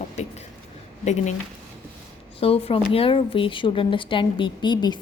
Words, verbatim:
topic beginning. So from here we should understand B P, B